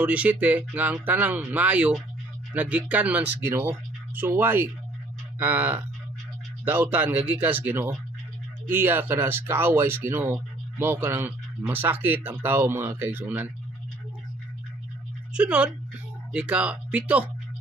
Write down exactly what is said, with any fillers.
disite nga ang tanang maayo nagikan man sa Ginoo. So why uh, dautan nga gikan sa Ginoo? Iya kana sa kaaway sa Ginoo mao kanang masakit ang tao mga kaigsunan. Sunod, ika pito.